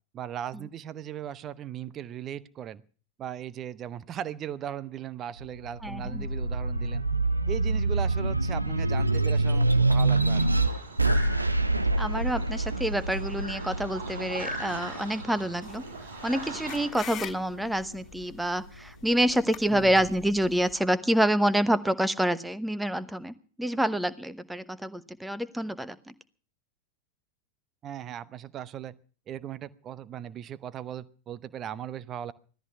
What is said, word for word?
বা হুম। রাজনীতির সাথে যেভাবে আসলে আপনি মিমকে রিলেট করেন বা এই যে যেমন তারেক জির উদাহরণ দিলেন বা আসলে রা কোন হ্যাঁ, হ্যাঁ। রাজনীতিবিদের উদাহরণ দিলেন। এই জিনিসগুলো আসলে হচ্ছে আপনার কাছে জানতে পেরে আসলে আমার খুব ভালো লাগলো আরকি। আমারও আপনার সাথে এই ব্যাপারগুলো নিয়ে কথা বলতে পেরে আ অনেক ভালো লাগলো। অনেক কিছু নিয়েই কথা বললাম আমরা। রাজনীতি বা মিমের সাথে কিভাবে হুম। রাজনীতি জড়িয়ে আছে বা কিভাবে মনের ভাব প্রকাশ করা যায় মিমের মাধ্যমে। বেশ ভালো লাগলো এই ব্যাপারে কথা বলতে পেরে। অনেক ধন্যবাদ আপনাকে। হ্যাঁ, হ্যাঁ, আপনার সাথে আসলে এরকম একটা কথা মানে বিষয়ে কথা বল বলতে পেরে আমারও বেশ ভালো লাগ